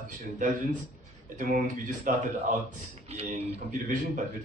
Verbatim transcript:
Artificial intelligence. At the moment, we just started out in computer vision, but we're